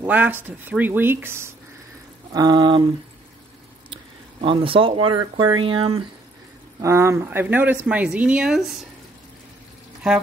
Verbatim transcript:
last three weeks um, on the saltwater aquarium. Um, I've noticed my zinnias have